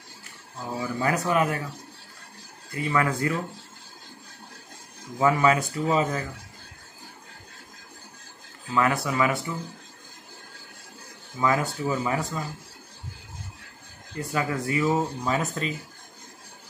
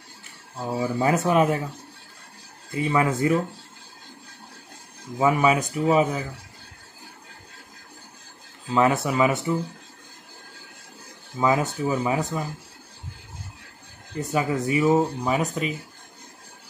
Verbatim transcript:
और minus one आ जाएगा, three minus zero, one minus two आ जाएगा, minus one minus two, minus two और minus one, इस तरह का ज़ीरो माइनस थ्री,